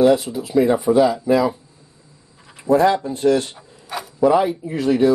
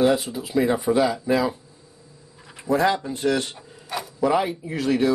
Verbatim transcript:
So that's what it's made up for that. Now, what happens is, what I usually do